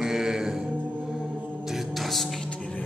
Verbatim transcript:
دستگی